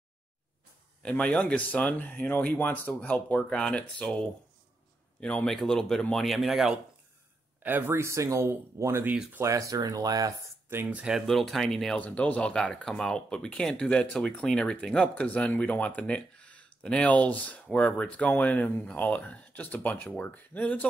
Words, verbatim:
And my youngest son, you know, he wants to help work on it, so, you know, make a little bit of money. I mean, I got every single one of these plaster and lath things had little tiny nails, and those all got to come out. But we can't do that till we clean everything up, because then we don't want the na the nails wherever it's going and all. Just a bunch of work. And it's